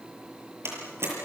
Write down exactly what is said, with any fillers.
(no speech)